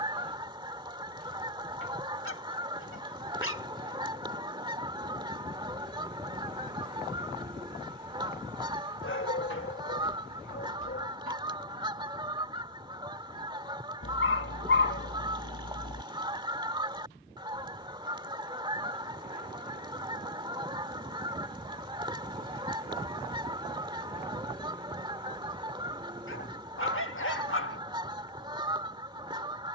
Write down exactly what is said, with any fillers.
(no speech)